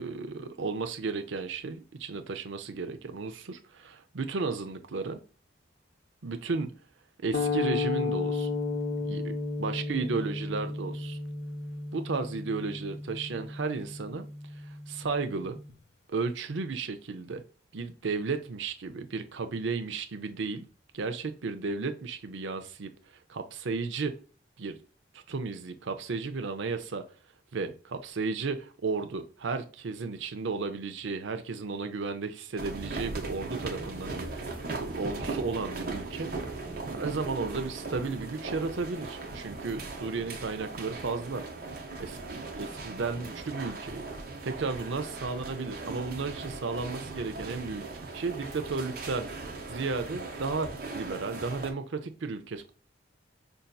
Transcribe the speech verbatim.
olması gereken şey, içinde taşıması gereken unsur, bütün azınlıklara, bütün eski rejimin de olsun, başka ideolojiler de olsun, bu tarz ideolojileri taşıyan her insana saygılı, ölçülü bir şekilde bir devletmiş gibi, bir kabileymiş gibi değil, gerçek bir devletmiş gibi yansıyıp kapsayıcı bir tutum izleyip, kapsayıcı bir anayasa ve kapsayıcı ordu, herkesin içinde olabileceği, herkesin ona güvende hissedebileceği bir ordu tarafından bir ordusu olan bir ülke her zaman orada bir stabil bir güç yaratabilir. Çünkü Suriye'nin kaynakları fazla. Eskiden güçlü bir ülkeydi. Tekrar bunlar sağlanabilir. Ama bunlar için sağlanması gereken en büyük şey diktatörlükten ziyade daha liberal, daha demokratik bir ülke